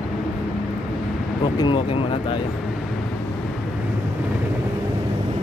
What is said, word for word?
walking walking muna tayo.